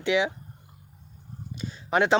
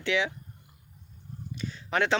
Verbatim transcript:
તે અને